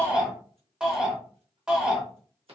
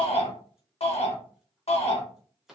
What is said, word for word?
(no speech)